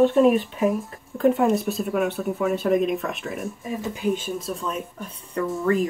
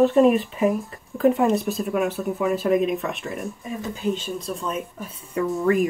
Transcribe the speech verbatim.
I was gonna use pink. I couldn't find the specific one I was looking for and I started getting frustrated. I have the patience of like a three